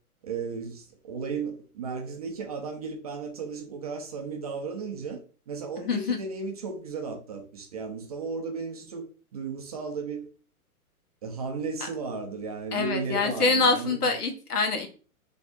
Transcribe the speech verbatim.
Ee, olayın merkezindeki adam gelip benimle tanışıp o kadar samimi davranınca mesela onun ilk deneyimi çok güzel atlatmıştı. Yani Mustafa orada benim için çok duygusal da bir e, hamlesi vardır yani bir Evet yeri yani senin vardır. aslında ilk, aynen